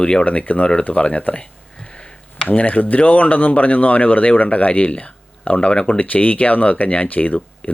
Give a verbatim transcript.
സൂര്യ അവിടെ നിൽക്കുന്നവരടുത്ത് പറഞ്ഞത്രേ. അങ്ങനെ ഹൃദ്രോഗം ഉണ്ടെന്നും പറഞ്ഞൊന്നും അവനെ വെറുതെ വിടേണ്ട കാര്യമില്ല. അതുകൊണ്ട് അവനെ കൊണ്ട് ചെയ്യിക്കാവുന്നതൊക്കെ ഞാൻ ചെയ്തു.